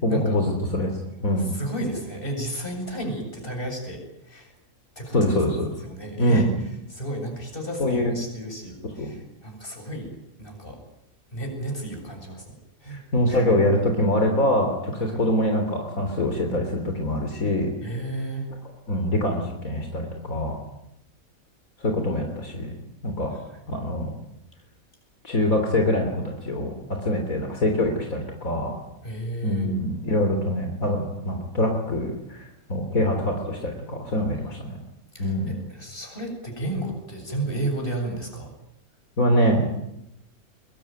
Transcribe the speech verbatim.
ほぼほぼずっとそれです。うん、すごいですね。え、実際にタイに行って耕してってことですよね。え、すごいなんか人助けもしてるし、なんかすごいなんか、ね、熱意を感じますね。農作業をやる時もあれば、直接子供になんか算数を教えたりする時もあるし、うん、理科の実験したりとか、そういうこともやったし、なんかあの中学生ぐらいの子たちを集めてなんか性教育したりとか、うん、いろいろとね、あとなんかトラックの啓発活動したりとか、そういうのもやりましたね。うん、え、それって言語って全部英語でやるんですか？はね、